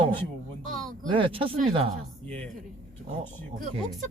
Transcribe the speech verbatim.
삼십오 번지. 어, 네, 쳤습니다. 예. 어, 그 오케이. 옥스